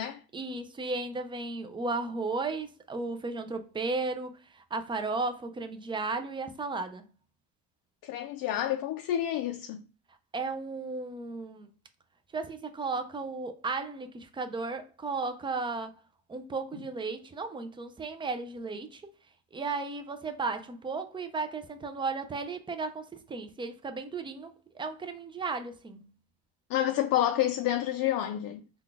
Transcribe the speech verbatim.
né? Isso, e ainda vem o arroz, o feijão tropeiro, a farofa, o creme de alho e a salada. Creme de alho, como que seria isso? É um. Tipo assim, você coloca o alho no liquidificador, coloca um pouco de leite, não muito, uns cem mililitros de leite. E aí você bate um pouco e vai acrescentando óleo até ele pegar a consistência. Ele fica bem durinho. É um creminho de alho, assim. Mas você coloca isso dentro de onde?